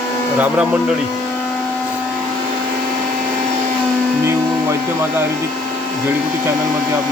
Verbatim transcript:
राम राम मंडळी, मी वैद्य माझा आयुर्वेदिक जडीबुटी चॅनलमध्ये आपलं